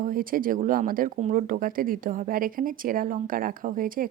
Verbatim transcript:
হয়েছে, যেগুলো আমাদের কুমড়োর ডোকাতে দিতে হবে। আর এখানে চেরা লঙ্কা রাখা হয়েছে।